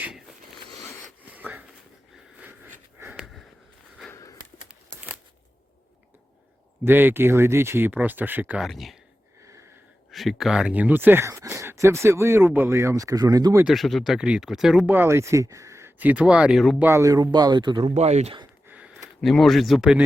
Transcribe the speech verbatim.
Деякі глядичі просто шикарні. Шикарні. Ну це, це все вирубали, я вам скажу. Не думайте, що тут так рідко. Це рубали ці, ці тварі, рубали, рубали, тут рубають. Не можуть зупинити.